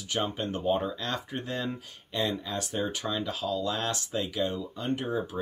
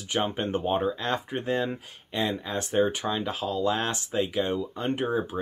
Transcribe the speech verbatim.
jump in the water after them, and as they're trying to haul ass, they go under a bridge